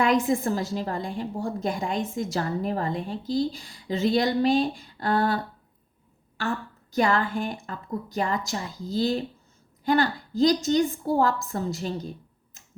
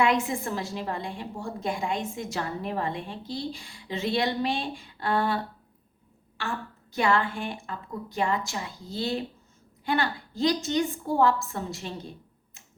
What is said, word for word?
गहराई से समझने वाले हैं, बहुत गहराई से जानने वाले हैं कि रियल में आ, आप क्या हैं, आपको क्या चाहिए, है ना। ये चीज़ को आप समझेंगे,